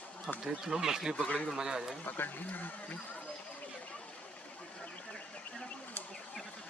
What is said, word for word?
अब देख लो मछली पकड़ेगी तो मजा आ जाएगा। पकड़ ली